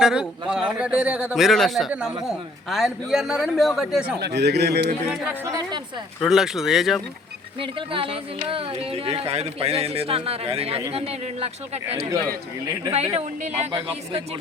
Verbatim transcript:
మీరు ఆయన పి అన్నారని మేము కట్టేసాం. రెండు లక్షలు ఏ జాబ్? మెడికల్ కాలేజీలో రెండు లక్షలు కట్టాను. బయట ఉండి లేక తీసుకొచ్చి